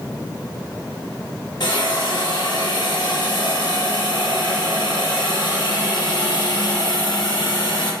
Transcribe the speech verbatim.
(no speech)